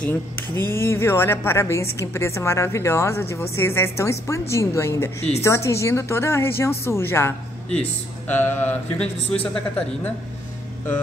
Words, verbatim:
Que incrível, olha, parabéns, que empresa maravilhosa de vocês, né? Estão expandindo ainda, Isso. estão atingindo toda a região sul já. Isso, uh, Rio Grande do Sul e Santa Catarina.